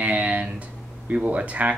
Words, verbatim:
and we will attack